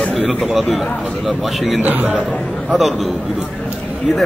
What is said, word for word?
ಏನು ತಗೊಳ್ಳೋದು ಇಲ್ಲ, ಅದೆಲ್ಲ ವಾಷಿಂಗಿಂದ ಎಲ್ಲ ಅದು ಅವ್ರದ್ದು ಇದು ಇದೆ.